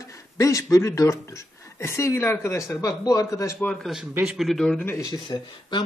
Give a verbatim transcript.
beş bölü dörttür. E sevgili arkadaşlar bak bu arkadaş bu arkadaşın beş bölü dördüne eşitse ben